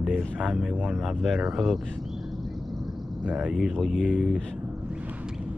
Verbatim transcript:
Did find me one of my better hooks that I usually use.